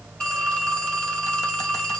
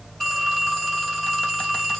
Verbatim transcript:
(no speech)